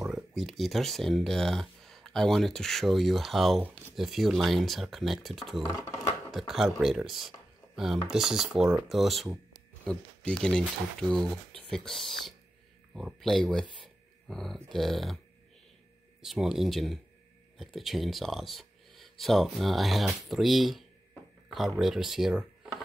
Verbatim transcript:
with ethers, and uh, I wanted to show you how the fuel lines are connected to the carburetors. Um, this is for those who are beginning to do to fix or play with uh, the small engine, like the chainsaws. So uh, I have three carburetors here.